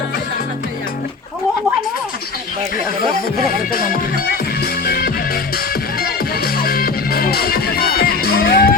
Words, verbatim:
(no speech)